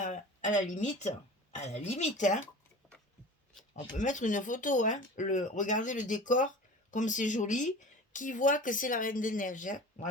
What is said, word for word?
à la limite, à la limite, hein, on peut mettre une photo, hein, le, regardez le décor, comme c'est joli, qui voit que c'est la Reine des Neiges, hein, voilà.